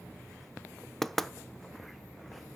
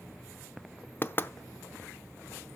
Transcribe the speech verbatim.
(no speech)